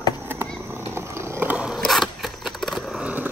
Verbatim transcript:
(no speech)